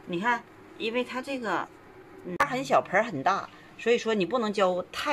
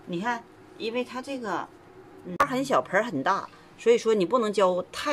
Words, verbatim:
你看，因为它这个，嗯，它很小盆很大，所以说你不能浇太。